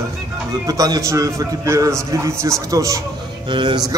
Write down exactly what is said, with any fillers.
Pytanie, czy w ekipie z Gliwic jest ktoś z